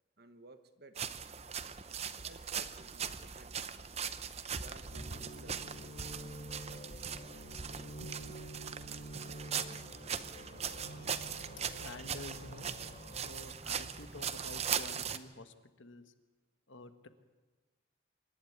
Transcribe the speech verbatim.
and works better. Health care significantly. Learn new skills. And uh, uh, as we talk about quality hospitals, uh, tr-